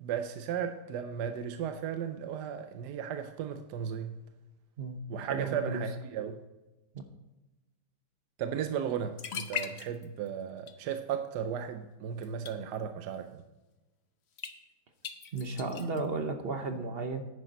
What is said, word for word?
بس ساعة لما درسوها فعلا لقوها إن هي حاجة في قمة التنظيم، مم. وحاجة حلوة فعلا الدروس. حقيقية أوي. طب بالنسبة للغنى أنت بتحب، آه، شايف أكتر واحد ممكن مثلا يحرك مشاعرك مين؟ مش هقدر اقول لك واحد معين،